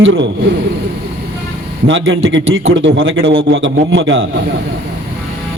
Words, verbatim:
ಅಂದ್ರು ನಾಲ್ಕು ಗಂಟೆಗೆ ಟೀ ಕುಡಿದು ಹೊರಗಡೆ ಹೋಗುವಾಗ ಮೊಮ್ಮಗ